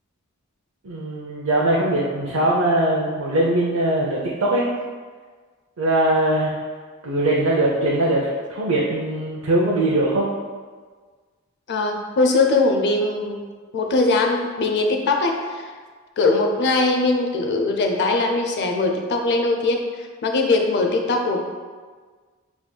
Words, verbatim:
Ừm, dạo này không biết sao mà muốn lên mình ờ, lướt TikTok ấy, là cứ rảnh là lướt rảnh là lướt, không biết ừm, Thương có bị rửa không? Ờ, hồi xưa tôi cũng bị một thời gian bị nghiện TikTok ấy. Cứ một ngày mình cứ rảnh tay là mình sẽ mở TikTok lên đầu tiên. Mà cái việc mở TikTok của